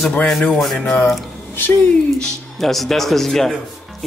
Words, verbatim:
It's a brand new one, and uh, sheesh. That's that's because you got.